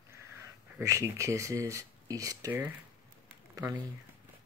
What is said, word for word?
Hershey Kisses Easter Bunny.